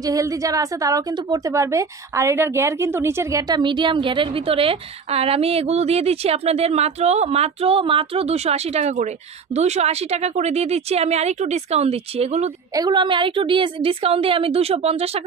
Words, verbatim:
যে হেলদি যারা আছে তারাও কিন্তু পড়তে পারবে। আর এটার গ্যার কিন্তু নিচের গ্যারটা মিডিয়াম গ্যারের ভিতরে। আর আমি এগুলো দিয়ে দিচ্ছি আপনাদের মাত্র মাত্র মাত্র দুশো আশি টাকা করে, দুইশো আশি টাকা করে দিয়ে দিচ্ছি। আমি আরেকটু ডিসকাউন্ট দিচ্ছি, এগুলো এগুলো আমি আরেকটু ডিসকাউন্ট দিয়ে আমি দুশো পঞ্চাশ টাকা